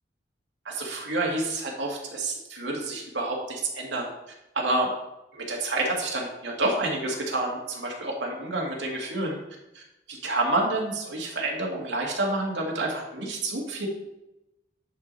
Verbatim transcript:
Also, früher hieß es halt oft, es würde sich überhaupt nichts ändern. Aber mit der Zeit hat sich dann ja doch einiges getan, zum Beispiel auch beim Umgang mit den Gefühlen. Wie kann man denn solche Veränderungen leichter machen, damit einfach nicht so viel